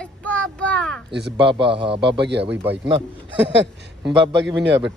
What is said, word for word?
बाबा इस बाबा हाँ बाबा की है वही बाइक ना बाबा की भी नहीं है बेटा।